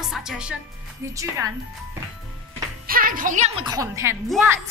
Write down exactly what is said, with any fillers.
suggestion， 你居然拍同样的 content， what？